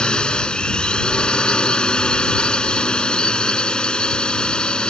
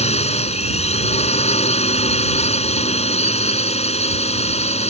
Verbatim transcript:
(no speech)